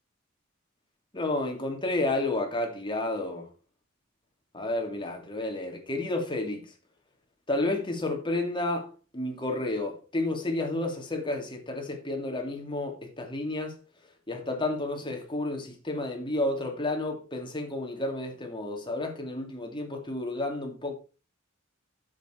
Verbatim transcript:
No, encontré algo acá tirado. A ver, mirá, te lo voy a leer. Querido Félix, tal vez te sorprenda mi correo. Tengo serias dudas acerca de si estarás espiando ahora mismo estas líneas y hasta tanto no se descubre un sistema de envío a otro plano, pensé en comunicarme de este modo. Sabrás que en el último tiempo estuve hurgando un poco